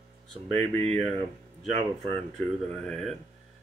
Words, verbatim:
some baby uh, Java fern too that I had.